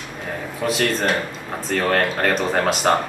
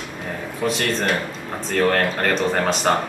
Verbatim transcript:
えー、今シーズン熱い応援ありがとうございました。